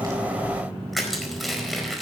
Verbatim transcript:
(no speech)